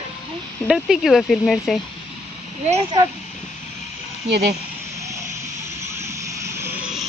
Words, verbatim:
डरती क्यों है फिर मेरे से? ये सब ये देख